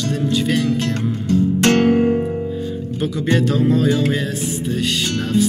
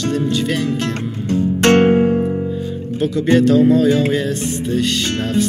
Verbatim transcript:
każdym dźwiękiem, bo kobietą moją jesteś na wstępie.